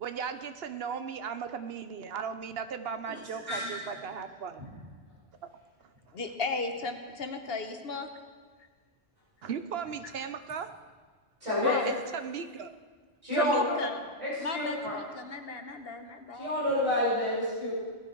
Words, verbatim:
When y'all get to know me, I'm a comedian. I don't mean nothing by my jokes. I just like to have fun. Hey, Tamika, you smoke? You call me Tamika? Tamika. It's Tamika. She Tamika. It's my bad, Tamika. My bad, my bad, my bad. She don't know about this too.